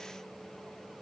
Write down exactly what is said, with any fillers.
(no speech)